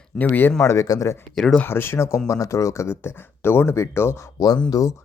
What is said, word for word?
ನೀವು ಏನು ಮಾಡಬೇಕಂದ್ರೆ ಎರಡು ಅರಿಶಿಣ ಕೊಂಬನ್ನು ತೊಗೊಳಕಾಗುತ್ತೆ. ತೊಗೊಂಡು ಬಿಟ್ಟು ಒಂದು